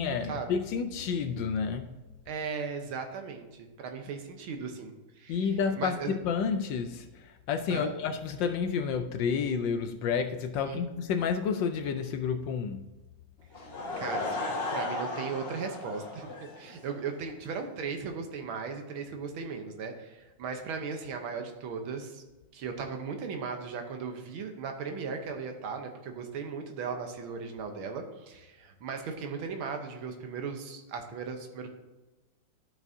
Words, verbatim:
É, sabe? tem sentido, né? É, exatamente. Pra mim fez sentido, assim. E das Mas, eh, participantes, assim, eu ah, acho que você também viu, né, o trailer, os brackets e tal. Quem sim. que você mais gostou de ver desse grupo um? Cara, pra mim não tem outra resposta. Eu, eu tenho, tiveram três que eu gostei mais e três que eu gostei menos, né? Mas pra mim, assim, a maior de todas, que eu tava muito animado já quando eu vi na Premiere que ela ia estar, né? Porque eu gostei muito dela na season original dela. Mas que eu fiquei muito animado de ver os primeiros, as primeiras, os primeiros